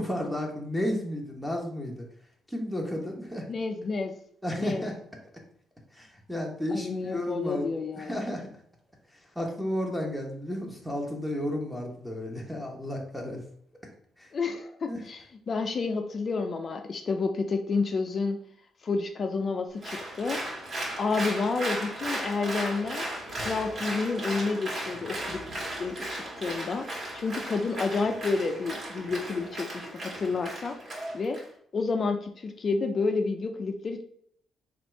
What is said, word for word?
vardı aklım. Nez miydi? Naz mıydı? Kimdi o kadın? Nez, Nez. Nez. Ya değişik bir yorum var. Aklıma oradan geldi biliyor musun? Altında yorum vardı da öyle. Allah kahretsin. Ben şeyi hatırlıyorum ama işte bu Petek Dinçöz'ün Foolish Casanova'sı çıktı. Abi var ya bütün ergenler Kral T V'nin önüne geçiyordu o klip çıktığında. Çünkü kadın acayip böyle bir video klibi çekmişti hatırlarsan. Ve o zamanki Türkiye'de böyle video klipleri